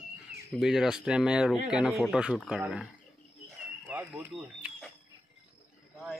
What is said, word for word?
बीच रास्ते में रुक के ना फोटो शूट कर रहे हैं। बहुत दूर है।